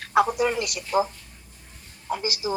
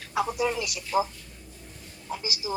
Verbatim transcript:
aku turun di situ. Habis itu